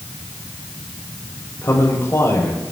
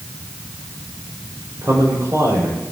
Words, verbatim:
Come and incline